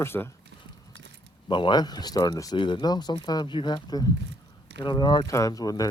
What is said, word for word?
My wife is starting to see that, no, sometimes you have to, you know, there are times when there